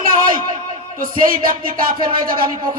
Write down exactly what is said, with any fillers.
না হয় তো সেই ব্যক্তি কাফের হয়ে যাবে। আমি